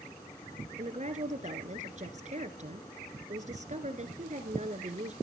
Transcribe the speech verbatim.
In the gradual development of Jeff's character, it was discovered that he had none of the usual